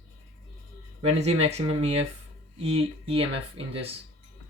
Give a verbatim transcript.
When is the maximum E F E E M F in this?